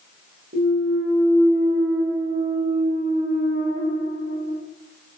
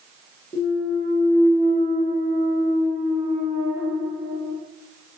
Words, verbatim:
(no speech)